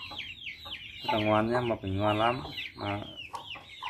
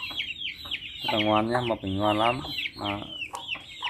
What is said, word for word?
Là ngoan nhé, mập mình ngoan lắm. À,